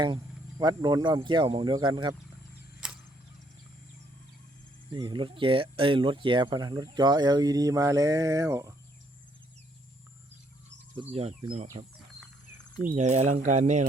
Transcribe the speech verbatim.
วัดโนนอ้อมแก้วมองเดียวกันครับนี่รถแกเอ้ยรถแกพนะรถจอ แอล อี ดี มาแล้วสุดยอดพี่น้องครับยิ่งใหญ่อลังการแน่นอน